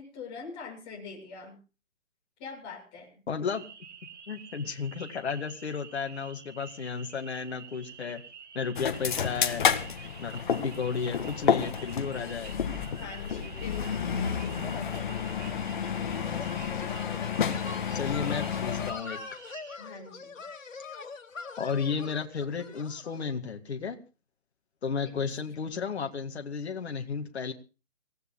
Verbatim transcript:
तुरंत आंसर दे दिया, क्या बात है। मतलब जंगल का राजा शेर होता है ना, उसके पास सिंहासन है ना कुछ है, ना रुपया पैसा है ना कुटी कौड़ी है, कुछ नहीं है, फिर भी वो राजा है। हाँ जी चलिए मैं पूछता हूँ एक। हाँ जी। और ये मेरा फेवरेट इंस्ट्रूमेंट है, ठीक है, तो मैं क्वेश्चन पूछ रहा हूँ, आप आंसर दीजिएगा। मैंने हिंट पहले